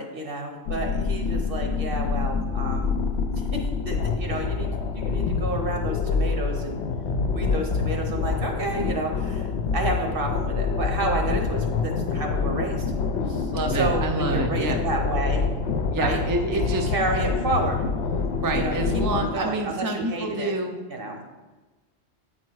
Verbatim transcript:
you know, but he was like, yeah, well, um, you know, you need, you need to go around those tomatoes and weed those tomatoes. I'm like, okay, you know, I have no problem with it. But how I got into it is that's how we were raised. Love so it. I love you're raised yeah. that way, yeah, right? it, it just carry it forward. Right, you know, as long, I mean, some people do, you know.